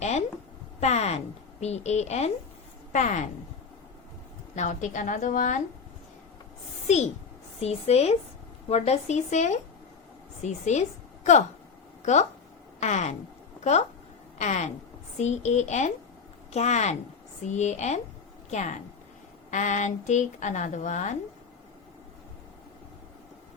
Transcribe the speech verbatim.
N, pan. P A N, pan. Now take another one. C. C says, what does C say? C says K. K, an. K, an. C A N, can. C A N, can. And take another one.